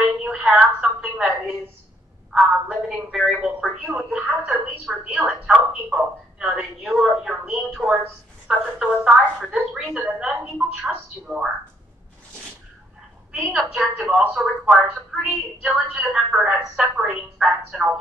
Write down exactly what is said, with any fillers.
when you have something that is uh, limiting variable for you, you have to at least reveal it. Tell people, you know, that you are, you're lean towards such and so aside for this reason, and then people trust you more. Being objective also requires a pretty diligent effort at separating facts and opinions.